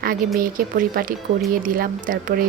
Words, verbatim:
আগে মেয়েকে পরিপাটি করিয়ে দিলাম, তারপরে